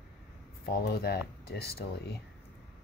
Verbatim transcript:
follow that distally.